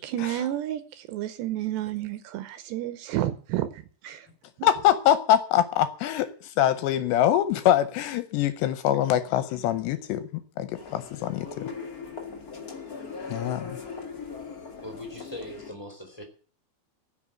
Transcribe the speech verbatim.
Can I, like, listen in on your classes? Sadly, no, but you can follow my classes on YouTube. I give classes on YouTube. Yeah. What would you say is the most efficient?